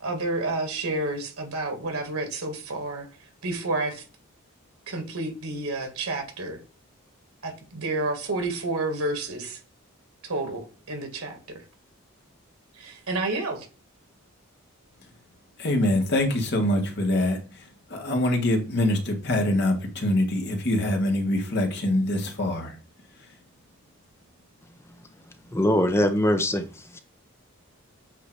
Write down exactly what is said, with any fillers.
other uh, shares about what I've read so far before I f- complete the uh, chapter. I, there are forty-four verses total in the chapter. And I yield. Amen. Thank you so much for that. I want to give Minister Pat an opportunity if you have any reflection this far. Lord, have mercy.